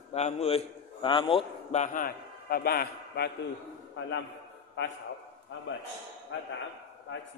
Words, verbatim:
ba mươi, ba mươi mốt, ba mươi hai, ba mươi ba, ba mươi tư, ba mươi lăm, ba mươi sáu, ba mươi bảy, ba mươi tám, ba mươi chín.